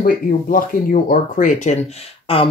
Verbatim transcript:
with you blocking you or creating um